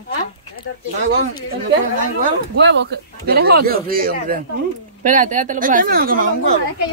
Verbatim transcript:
Huevo, ¿quieres otro? Espérate, ya te lo paso.